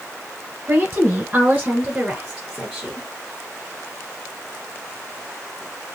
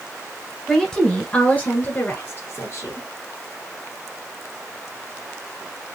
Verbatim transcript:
"Bring it to me, I'll attend to the rest," said she.